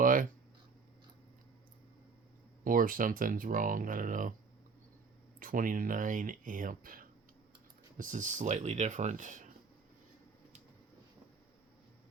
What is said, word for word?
Why? Or something's wrong, I don't know. twenty-nine amp. This is slightly different.